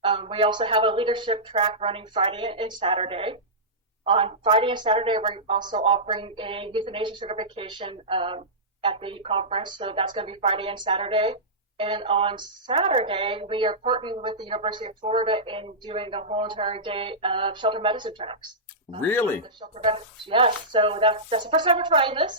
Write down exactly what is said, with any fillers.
Um, we also have a leadership track running Friday and Saturday. On Friday and Saturday, we're also offering a euthanasia certification um, at the conference. So that's going to be Friday and Saturday. And on Saturday, we are partnering with the University of Florida in doing a whole entire day of shelter medicine tracks. Really? Um, the shelter medicine, yes. So that's, that's the first time we're trying this.